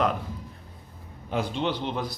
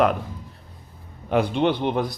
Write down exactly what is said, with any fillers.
As duas luvas